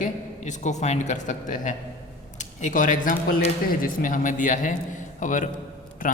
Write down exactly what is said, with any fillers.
इसको फाइंड कर सकते हैं। एक और एग्जांपल लेते हैं जिसमें हमें दिया है अवर